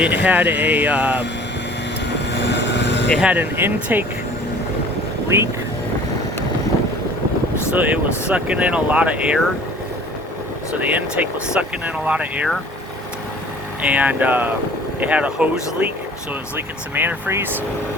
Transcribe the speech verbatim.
It had a uh, it had an intake leak, so it was sucking in a lot of air. So the intake was sucking in a lot of air, and uh, it had a hose leak, so it was leaking some antifreeze.